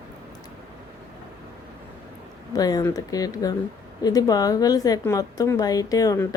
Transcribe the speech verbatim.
ఎంత క్యూట్గా ఉంది. ఇది బాహుబలి సెట్ మొత్తం బయటే ఉంటుంది.